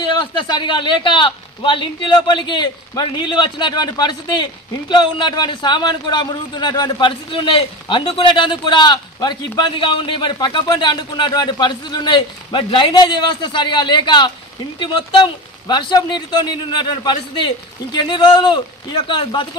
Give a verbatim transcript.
వ్యవస్థ సరిగా లేక వాళ్ళ ఇంటి లోపలికి మరి నీళ్లు వచ్చినటువంటి పరిస్థితి, ఇంట్లో ఉన్నటువంటి సామాను కూడా మురుగుతున్నటువంటి పరిస్థితులు ఉన్నాయి. అందుకునేటందుకు కూడా వారికి ఇబ్బందిగా ఉండి మరి పక్క పంట అందుకున్నటువంటి పరిస్థితులు ఉన్నాయి. మరి డ్రైనేజ్ వ్యవస్థ సరిగా లేక ఇంటి మొత్తం వర్షం నీటితో నిండున్నటువంటి పరిస్థితి. ఇంకెన్ని రోజులు ఈ యొక్క బతుకు